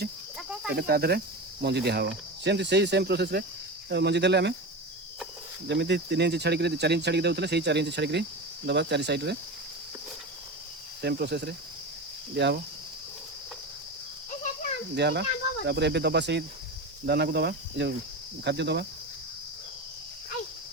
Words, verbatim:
ଏବେ ତା ଦେହରେ ମଞ୍ଜି ଦିଆହେବ ସେମିତି ସେଇ ସେମ୍ ପ୍ରୋସେସ୍ରେ ମଞ୍ଜି ଦେଲେ ଆମେ ଯେମିତି ତିନି ଇଞ୍ଚ ଛାଡ଼ିକି ଚାରି ଇଞ୍ଚ ଛାଡ଼ିକି ଦେଉଥିଲେ ସେଇ ଚାରି ଇଞ୍ଚ ଛାଡ଼ିକି ଦେବା ଚାରି ସାଇଡ଼୍ରେ ସେମ୍ ପ୍ରୋସେସ୍ରେ ଦିଆହେବ ଦିଆହେଲା ତାପରେ ଏବେ ଦେବା ସେଇ ଦାନାକୁ ଦେବା ଏ ଯେଉଁ ଖାଦ୍ୟ ଦେବା